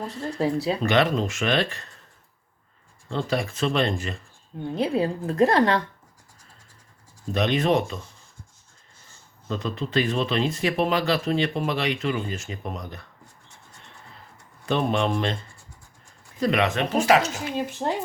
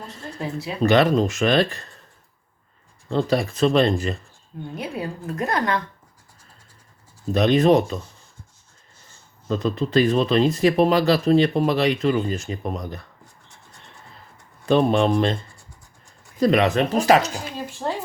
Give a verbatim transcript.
Może coś będzie. Garnuszek. No tak, co będzie? No nie wiem, wygrana. Dali złoto. No to tutaj złoto nic nie pomaga, tu nie pomaga i tu również nie pomaga. To mamy tym razem pustaczkę.